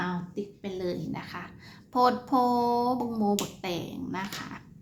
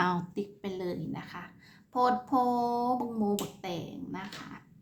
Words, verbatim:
เอาติ๊กไปเลยนะคะโพดโพบังโมบักแตงนะคะ